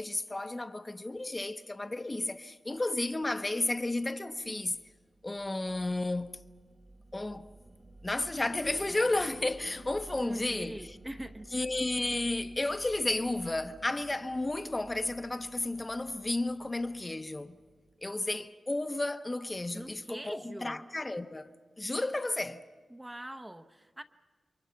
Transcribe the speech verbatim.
explode na boca de um jeito, que é uma delícia. Inclusive, uma vez, você acredita que eu fiz um... um nossa, já até me fugiu o nome. Um fundi que eu utilizei uva. Amiga, muito bom. Parecia que eu tava, tipo assim, tomando vinho, comendo queijo. Eu usei uva no queijo no e ficou queijo? Bom pra caramba. Juro pra você. Uau!